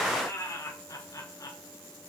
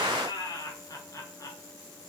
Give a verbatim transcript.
(no speech)